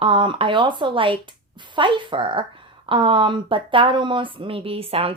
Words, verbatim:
Um, I also liked Pfeiffer, um, but that almost maybe sounds